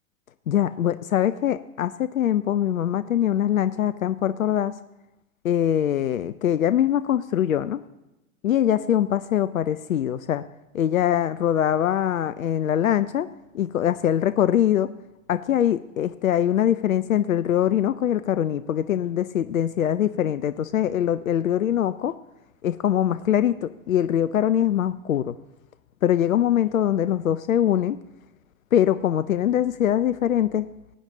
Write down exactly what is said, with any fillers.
Ya, bue ¿sabes qué? Hace tiempo mi mamá tenía unas lanchas acá en Puerto Ordaz eh, que ella misma construyó, ¿no? Y ella hacía un paseo parecido, o sea, ella rodaba en la lancha y co- hacía el recorrido. Aquí hay, este, hay una diferencia entre el río Orinoco y el Caroní, porque tienen desi- densidades diferentes. Entonces, el, o- el río Orinoco es como más clarito y el río Caroní es más oscuro. Pero llega un momento donde los dos se unen, pero como tienen densidades diferentes,